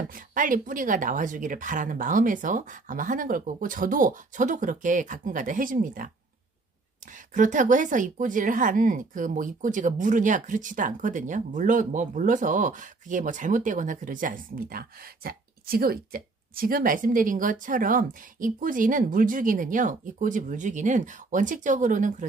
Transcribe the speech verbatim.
빨리 뿌리가 나와주기를 바라는 마음에서 아마 하는 걸 거고, 저도 저도 그렇게 가끔가다 해줍니다. 그렇다고 해서 잎꽂이를 한 그 뭐 잎꽂이가 무르냐, 그렇지도 않거든요. 물러 뭐 물러서 그게 뭐 잘못되거나 그러지 않습니다. 자, 지금 지금 말씀드린 것처럼 잎꽂이는 물주기는요, 잎꽂이 물주기는 원칙적으로는 그렇